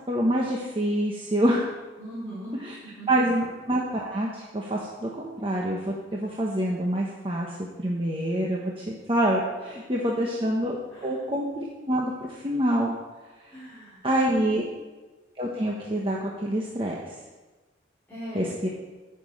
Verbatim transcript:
Falou mais difícil. Uhum, Mas uhum. na prática eu faço tudo ao contrário, eu vou eu vou fazendo o mais fácil primeiro, eu vou te sabe, e vou deixando o complicado para o final. Aí, eu tenho que lidar com aquele estresse. É. Respira